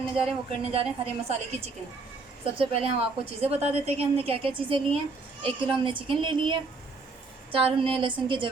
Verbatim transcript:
करने जा रहे हैं वो करने जा रहे हैं हरे मसाले की चिकन। सबसे पहले हम आपको चीज़ें बता देते हैं कि हमने क्या क्या चीज़ें ली हैं। एक किलो हमने चिकन ले ली है, चार हमने लहसुन के